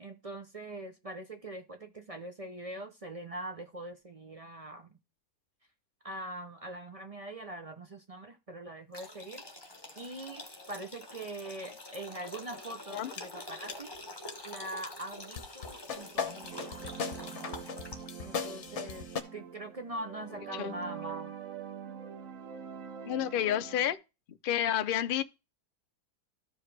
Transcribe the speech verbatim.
Entonces, parece que después de que salió ese video, Selena dejó de seguir a, a, a la mejor amiga de ella, la verdad no sé sus nombres, pero la dejó de seguir. Y parece que en algunas fotos de paparazzi la han visto junto a niños. Entonces, que creo que no, no han sacado nada más. Bueno, que yo sé que habían dicho